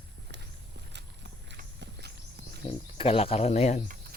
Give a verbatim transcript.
Kalakaran na yan.